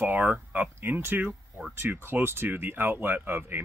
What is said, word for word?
far up into or too close to the outlet of a